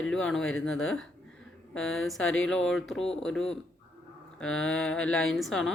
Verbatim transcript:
പല്ലുവാണ് വരുന്നത്. സാരിയിൽ all through ഒരു ലൈൻസാണ്